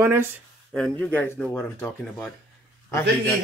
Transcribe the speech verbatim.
Honest, and you guys know what I'm talking about. I, I think he